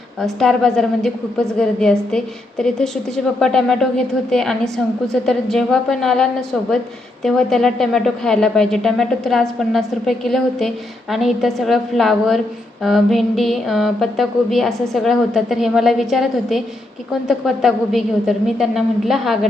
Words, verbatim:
Star बाजारमध्ये खूपच गर्दी असते. तर इथे श्रुतीचे पप्पा टमॅटो घेत होते आणि शंकूचं तर जेव्हा पण आला ना सोबत तेव्हा त्याला टमॅटो खायला पाहिजे. टमॅटो तर आज पन्नास रुपये किलो होते आणि इथं सगळं फ्लावर, भेंडी, पत्ताकोबी असं सगळं होतं. तर हे मला विचारत होते की कोणतं पत्ताकोबी घेऊ, तर मी त्यांना म्हटलं हा